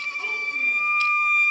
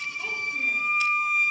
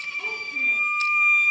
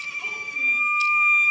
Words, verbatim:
(no speech)